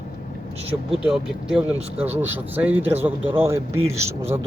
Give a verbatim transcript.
щоб бути об'єктивним, скажу, що цей відрізок дороги більш у задоволення.